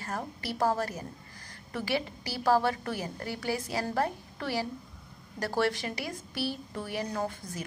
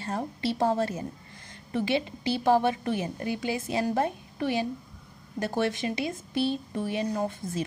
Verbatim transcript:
have t power n. To get t power two n, replace n by two n. The coefficient is p two n of zero.